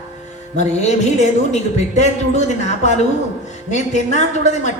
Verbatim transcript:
మరి ఏమీ లేదు, నీకు పెట్టాను చూడు, అది నా పాలు, నేను తిన్నాను చూడది మట్టి